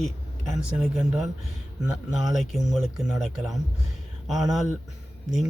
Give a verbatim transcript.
கேன்சருக்கு என்றால் நாளைக்கு உங்களுக்கு நடக்கலாம். ஆனால் நீங்கள்